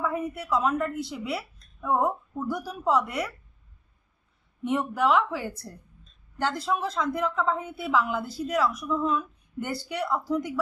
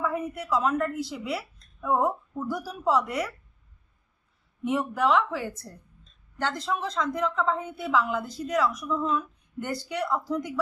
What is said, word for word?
বাহিনীতে কমান্ডার হিসেবে ও ঊর্ধ্বতন পদে নিয়োগ দেওয়া হয়েছে। জাতিসংঘ শান্তিরক্ষা বাহিনীতে বাংলাদেশিদের অংশগ্রহণ দেশকে অর্থনৈতিক